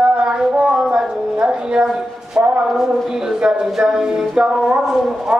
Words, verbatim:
عظاما نخية قالوا تلك إذا كرة